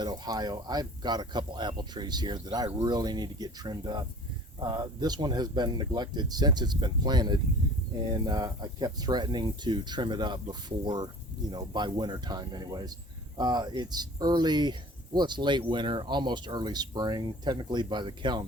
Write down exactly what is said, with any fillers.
Ohio, I've got a couple apple trees here that I really need to get trimmed up. Uh, this one has been neglected since it's been planted, and uh, I kept threatening to trim it up before, you know, by winter time anyways. Uh, it's early, well it's late winter, almost early spring, technically by the calendar.